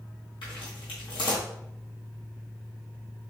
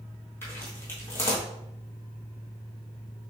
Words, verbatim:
(no speech)